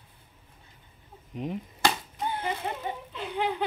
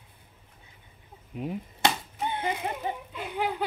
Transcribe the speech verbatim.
Hmm?